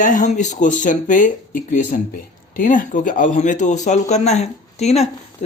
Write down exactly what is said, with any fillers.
हम इस क्वेश्चन पे इक्वेशन पे, ठीक है ना, क्योंकि अब हमें तो सॉल्व करना है, ठीक है ना। तो